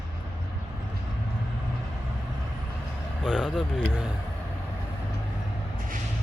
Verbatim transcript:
Bayağı da büyük he.